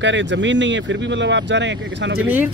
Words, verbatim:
कह रहे जमीन नहीं है फिर भी मतलब आप जा रहे हैं किसानों की?